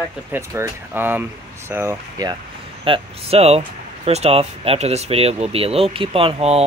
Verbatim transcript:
Back to Pittsburgh. Um, so yeah. Uh, so first off, after this video will be a little coupon haul.